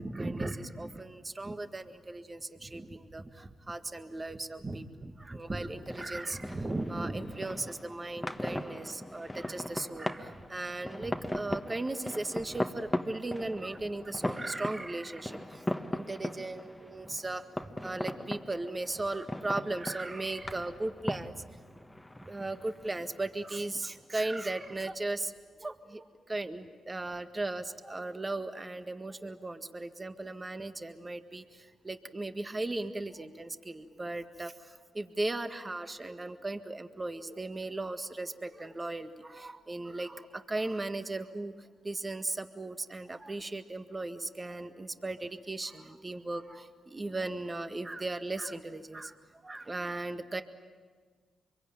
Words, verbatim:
Kindness is often stronger than intelligence in shaping the hearts and lives of people. While intelligence uh, influences the mind, kindness uh, touches the soul. And like uh, kindness is essential for building and maintaining the so- strong relationship. Intelligence, uh, uh, like people, may solve problems or make uh, good plans, uh, good plans, but it is kind that nurtures kind, uh, trust or love and emotional bonds. For example, a manager might be like maybe highly intelligent and skilled, but uh, if they are harsh and unkind to employees, they may lose respect and loyalty. In like a kind manager who listens, supports, and appreciate employees can inspire dedication and teamwork, even uh, if they are less intelligent. And